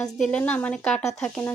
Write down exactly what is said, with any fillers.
মাছ দিলে না মানে কাটা থাকে না,